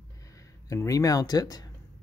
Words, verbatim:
and remount it.